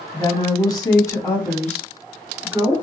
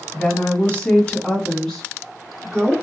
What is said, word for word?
then I will say to others, go